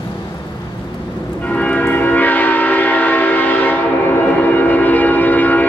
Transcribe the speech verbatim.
(no speech)